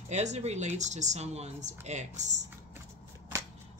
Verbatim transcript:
As it relates to someone's ex,